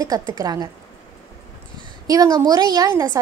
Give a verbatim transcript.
கற்றுக்குறாங்க. இவங்க முறையாக இந்த